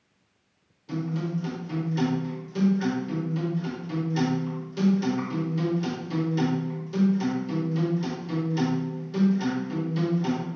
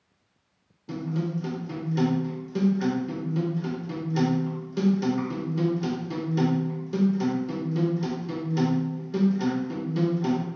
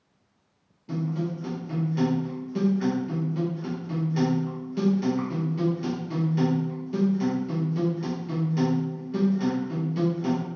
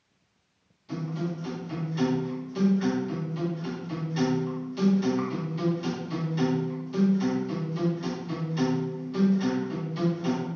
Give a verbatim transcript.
(no speech)